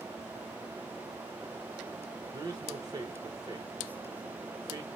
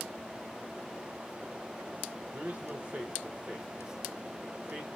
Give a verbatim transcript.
There is no faith for faith. Faith